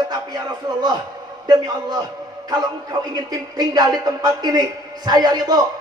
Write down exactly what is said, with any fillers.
Tetapi ya Rasulullah, demi Allah, kalau engkau ingin tinggal di tempat ini, saya ridho.